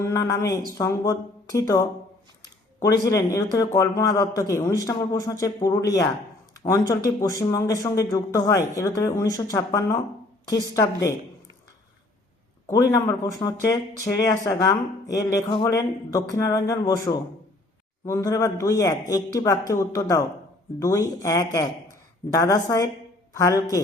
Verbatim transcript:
কন্যা নামে সংবর্ধিত করেছিলেন? এর উত্তরে কল্পনা দত্তকে। উনিশ নম্বর প্রশ্ন হচ্ছে পুরুলিয়া অঞ্চলটি পশ্চিমবঙ্গের সঙ্গে যুক্ত হয়? এর উত্তরে উনিশশো ছাপ্পান্ন খ্রিস্টাব্দে। কুড়ি নম্বর প্রশ্ন হচ্ছে ছেড়ে আসা গাম, এর লেখক হলেন দক্ষিণারঞ্জন বসু। বন্ধুরা এবার দুই এক একটি বাক্যে উত্তর দাও। দুই এক এক দাদা সাহেব ফালকে